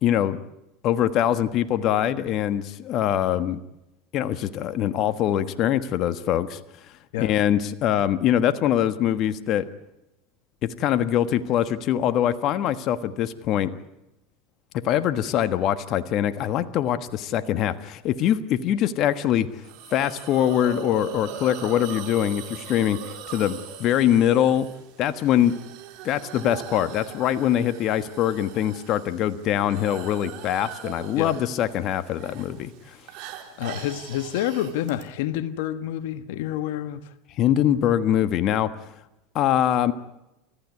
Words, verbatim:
you know, over a thousand people died, and um, you know, it's just a, an awful experience for those folks. Yeah. And um, you know, that's one of those movies that it's kind of a guilty pleasure too. Although I find myself at this point, if I ever decide to watch Titanic, I like to watch the second half. If you if you just actually fast forward or or click or whatever you're doing, if you're streaming to the very middle, that's when. That's the best part. That's right when they hit the iceberg and things start to go downhill really fast. And I love yeah. the second half of that movie. Uh, has has there ever been a Hindenburg movie that you're aware of? Hindenburg movie. Now, um,